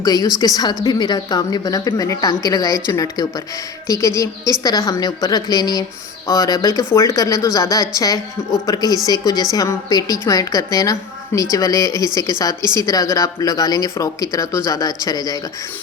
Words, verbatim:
गई, उसके साथ भी मेरा काम नहीं बना। फिर मैंने टांके लगाए चुन्नट के ऊपर। ठीक है जी, इस तरह हमने ऊपर रख लेनी है, और बल्कि फ़ोल्ड कर लें तो ज़्यादा अच्छा है। ऊपर के हिस्से को जैसे हम पेटी ज्वाइंट करते हैं ना नीचे वाले हिस्से के साथ, इसी तरह अगर आप लगा लेंगे फ़्रॉक की तरह तो ज़्यादा अच्छा रह जाएगा।